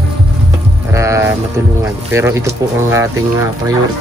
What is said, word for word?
para matulungan. Pero ito po ang ating uh, priority.